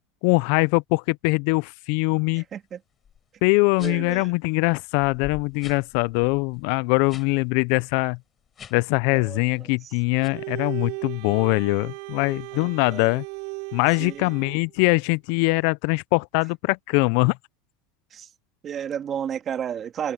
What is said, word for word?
com raiva porque perdeu o filme. Meu amigo, era Verdade. muito engraçado, era muito engraçado. Eu- agora eu me lembrei dessa, dessa resenha que tinha, era muito bom, velho. Mas do nada, Sim. magicamente a gente era transportado pra cama. E era bom, né, cara? Claro.